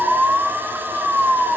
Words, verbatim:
(no speech)